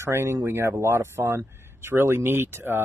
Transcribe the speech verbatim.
training. We can have a lot of fun. It's really neat. Uh,